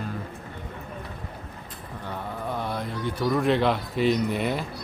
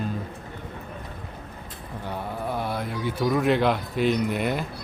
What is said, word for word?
아, 여기 도르래가 돼 있네.